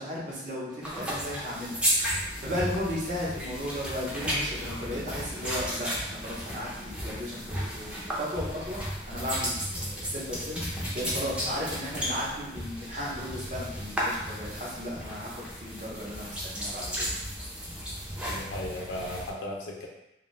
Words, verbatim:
بس لو تبقى ازاي هعملها. فبقى المود يساعد في الموضوع ده، وبقى الدنيا مش انت بقيت عايز اللي هو لا انا عارف الجراديشن خطوه بخطوه، انا بعمل ستيب باي ستيب خلاص عارف ان احنا بنعدي بنحقق بروجرس بقى حاسس لا انا هاخد في الدرجه اللي انا مستنيها بعد كده. هيبقى حتى نفس الكلام.